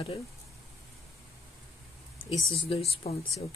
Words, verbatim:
Esses dois pontos é o